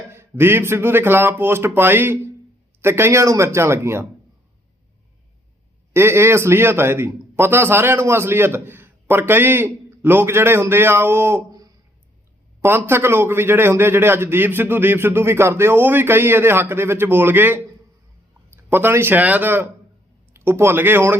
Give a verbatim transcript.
ਦੀਪ ਸਿੱਧੂ ਦੇ ਖਿਲਾਫ ਪੋਸਟ ਪਾਈ ਤੇ ਕਈਆਂ ਨੂੰ ਮਿਰਚਾਂ ਲੱਗੀਆਂ। ਇਹ ਇਹ ਅਸਲੀਅਤ ਹੈ ਇਹਦੀ, ਪਤਾ ਸਾਰਿਆਂ ਨੂੰ ਅਸਲੀਅਤ। ਪਰ ਕਈ ਲੋਕ ਜਿਹੜੇ ਹੁੰਦੇ ਆ, ਉਹ ਪੰਥਕ ਲੋਕ ਵੀ ਜਿਹੜੇ ਹੁੰਦੇ ਆ, ਜਿਹੜੇ ਅੱਜ ਦੀਪ ਸਿੱਧੂ ਦੀਪ ਸਿੱਧੂ ਵੀ ਕਰਦੇ ਆ, ਉਹ ਵੀ ਕਈ ਇਹਦੇ ਹੱਕ ਦੇ ਵਿੱਚ ਬੋਲ ਗਏ। ਪਤਾ ਨਹੀਂ ਸ਼ਾਇਦ ਉਹ ਭੁੱਲ ਗਏ ਹੋਣ